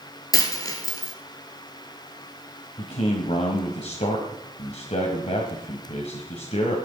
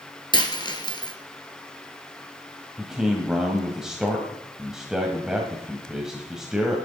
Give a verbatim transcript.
He came round with a start and staggered back a few paces to stare at